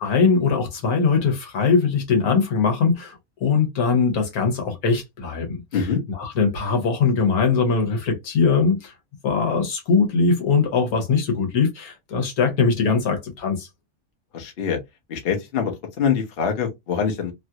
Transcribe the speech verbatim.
ein oder auch zwei Leute freiwillig den Anfang machen und dann das Ganze auch echt bleiben. Mhm. Nach 'nen paar Wochen gemeinsamem Reflektieren, was gut lief und auch was nicht so gut lief, das stärkt nämlich die ganze Akzeptanz. Verstehe. Mir stellt sich dann aber trotzdem dann die Frage, woran ich dann